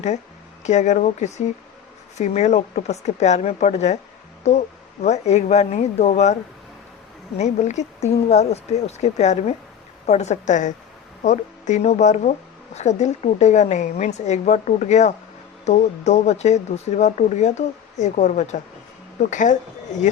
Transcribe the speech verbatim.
है कि अगर वो किसी फीमेल ऑक्टोपस के प्यार में पड़ जाए तो वह एक बार नहीं, दो बार नहीं, बल्कि तीन बार उस पे उसके प्यार में पड़ सकता है और तीनों बार वो उसका दिल टूटेगा नहीं। मीन्स एक बार टूट गया तो दो बचे, दूसरी बार टूट गया तो एक और बचा। तो खैर ये